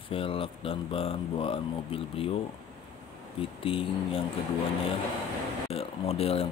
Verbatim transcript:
velg dan ban bawaan mobil Brio, fitting yang keduanya ya, model yang